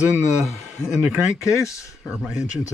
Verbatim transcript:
in the in the crankcase, or my engine's